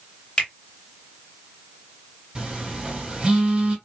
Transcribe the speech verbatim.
(no speech)